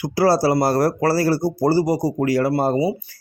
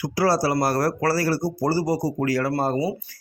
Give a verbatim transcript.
சுற்றுலாத்தலமாகவே குழந்தைகளுக்கு பொழுதுபோக்கக்கூடிய இடமாகவும்